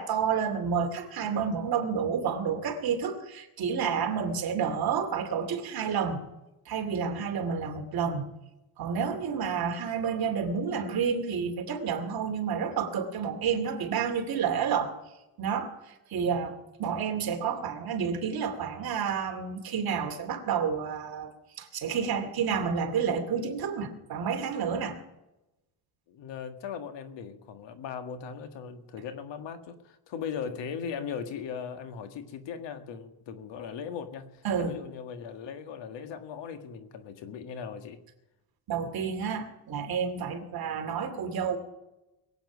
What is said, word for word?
to lên, mình mời khách hai bên vẫn đông đủ, vẫn đủ các nghi thức, chỉ là mình sẽ đỡ phải tổ chức hai lần, thay vì làm hai lần mình làm một lần. Còn nếu như mà hai bên gia đình muốn làm riêng thì phải chấp nhận thôi, nhưng mà rất là cực cho bọn em đó, vì bao nhiêu cái lễ lận đó. Thì uh, bọn em sẽ có khoảng dự kiến là khoảng uh, khi nào sẽ bắt đầu uh, sẽ khi khi nào mình làm cái lễ cưới chính thức nè, khoảng mấy tháng nữa nè. Uh, chắc là bọn em để khoảng là ba bốn tháng nữa cho thời tiết nó mát mát chút. Thôi bây giờ thế thì em nhờ chị, uh, em hỏi chị chi tiết nha, từng từng gọi là lễ một nha. Ừ. Ví dụ như bây giờ lễ gọi là lễ dạm ngõ đi thì mình cần phải chuẩn bị như nào hả chị? Đầu tiên á là em phải và nói cô dâu